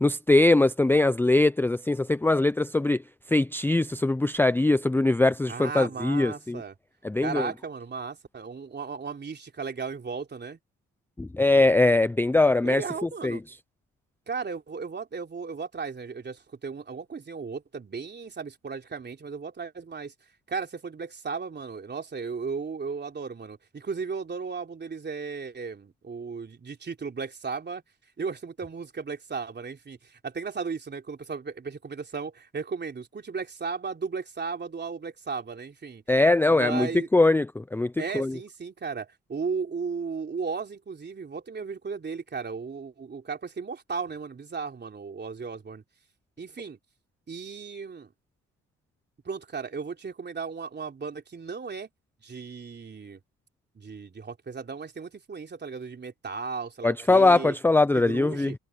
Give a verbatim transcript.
nos temas também, as letras, assim, são sempre umas letras sobre feitiço, sobre bruxaria, sobre universos de Ah, fantasia, assim. massa. É bem doido. Caraca, mano, massa. Um- uma, uma mística legal em volta, né? É, é, é bem da hora. Legal, Merciful mano. Fate. Cara, eu vou, eu vou, eu vou, eu vou atrás, né? Eu já escutei um- alguma coisinha ou outra, bem, sabe, esporadicamente, mas eu vou atrás mais. Cara, você falou de Black Sabbath, mano. Nossa, eu, eu, eu adoro, mano. Inclusive, eu adoro o álbum deles, é, é, o de título Black Sabbath. Eu gosto muito da música Black Sabbath, né? Enfim, até engraçado isso, né? Quando o pessoal pe- pede recomendação, eu recomendo. Escute Black Sabbath, do Black Sabbath, do álbum Black Sabbath, né? Enfim. É, não, é muito Mas icônico. É muito é, sim, icônico. sim, cara. O, o, o Ozzy, inclusive, volta e meia eu vejo coisa dele, cara. O, o, o cara parece que é imortal, né, mano? Bizarro, mano, o Ozzy Osbourne. Enfim, e pronto, cara, eu vou te recomendar uma, uma banda que não é de, de, de rock pesadão, mas tem muita influência, tá ligado? De metal, sei lá o Pode falar, pode quê, falar, de adoraria grunge. ouvir.